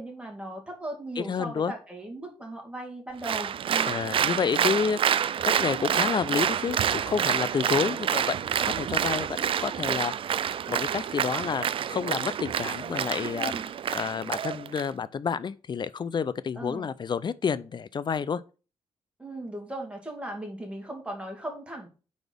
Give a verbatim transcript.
Nhưng mà nó thấp hơn Ít nhiều so hơn, với đúng không? cả cái mức mà họ vay ban đầu. Ừm. À, như vậy cái cách này cũng khá là hợp lý đấy chứ, cũng không hẳn là từ chối nhưng mà vẫn có thể cho vay, vẫn có thể là một cái cách gì đó là không làm mất tình cảm mà lại, à, Ừm. à, bản thân, ơ, bản thân bạn ấy thì lại không rơi vào cái tình huống Ờ. là phải dồn hết tiền để cho vay, đúng không? Ừm, đúng rồi, nói chung là mình thì mình không có nói không thẳng.